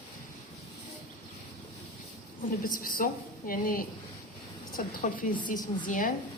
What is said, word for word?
ونبسبسو يعني تدخل فيه الزيت مزيان.